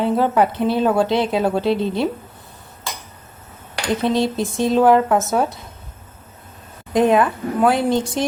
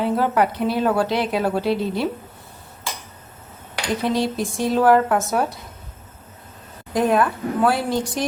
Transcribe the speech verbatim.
নৰসিংহৰ পাতখিনিৰ লগতে একেলগতে দি দিম। এইখিনি পিচি লোৱাৰ পাছত এয়া মই মিক্সি